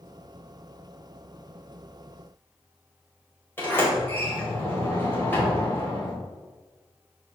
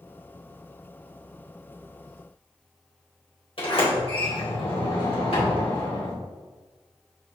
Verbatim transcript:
(no speech)